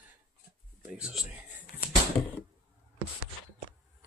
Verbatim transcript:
Eso sí.